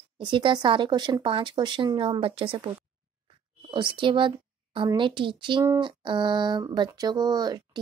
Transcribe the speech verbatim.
इसी तरह सारे क्वेश्चन पांच क्वेश्चन जो हम बच्चों से पूछ। उसके बाद हमने टीचिंग बच्चों को